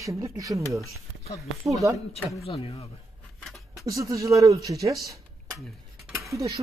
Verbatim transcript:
şimdilik düşünmüyoruz. Tabii, buradan uzanıyor abi. Isıtıcıları ölçeceğiz. Evet. Bir de şu